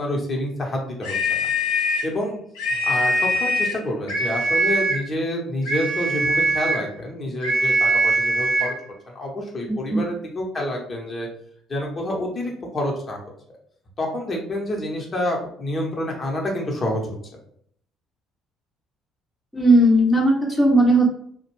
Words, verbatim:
আর ওই সেভিংসে হাত দিতে হচ্ছে না। এবং আ সবসময় চেষ্টা করবেন যে আসলে নিজে, নিজে তো যেভাবে খেয়াল রাখবেন, নিজের যে টাকা-পয়সা যেভাবে খরচ করছেন, অবশ্যই হু, হু। পরিবারের দিকেও খেয়াল রাখবেন যে যেন কোথাও অতিরিক্ত খরচ না হচ্ছে। তখন দেখবেন যে জিনিসটা নিয়ন্ত্রণে আনাটা কিন্তু সহজ হচ্ছে। হুম, আমার কাছেও মনে হচ্ছে